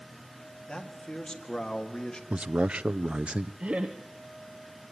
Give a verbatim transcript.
That fierce growl reassured. Was Russia rising?